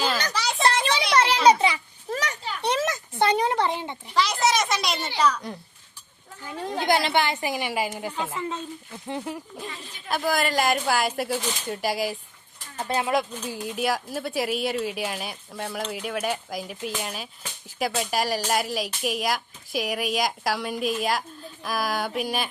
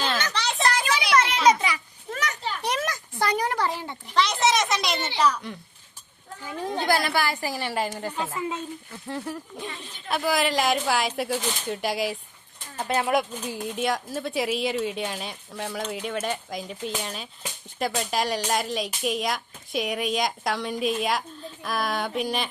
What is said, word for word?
സനുവിന് പറയണ്ടത്ര പായസം രസം ഉണ്ടായിരുന്നു കേട്ടോ. പറഞ്ഞ പായസം എങ്ങനെ ഉണ്ടായിരുന്നു? രസം. അപ്പൊ അവരെല്ലാരും പായസമൊക്കെ കുടിച്ചുവിട്ടാ ഗൈസ്. അപ്പൊ നമ്മളെ വീഡിയോ ഇന്നിപ്പോ ചെറിയൊരു വീഡിയോ ആണ്. അപ്പൊ നമ്മളെ വീഡിയോ ഇവിടെ വൈൻഡപ്പ് ചെയ്യാണ്. ഇഷ്ടപ്പെട്ടാൽ എല്ലാവരും ലൈക്ക് ചെയ്യുക, ഷെയർ ചെയ്യുക, കമന്റ് ചെയ്യുക. പിന്നെ